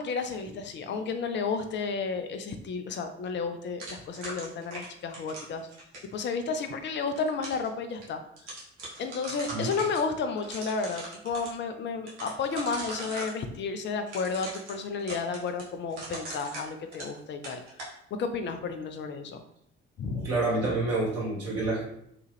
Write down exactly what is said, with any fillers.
Cualquiera se viste así, aunque no le guste ese estilo, o sea, no le guste las cosas que le gustan a las chicas góticas. Tipo, se viste así porque le gusta nomás la ropa y ya está. Entonces, eso no me gusta mucho, la verdad. Tipo, me, me apoyo más eso de vestirse de acuerdo a tu personalidad, de acuerdo a cómo pensás, a lo que te gusta y tal. ¿Vos qué opinás, por ejemplo, sobre eso? Claro, a mí también me gusta mucho que las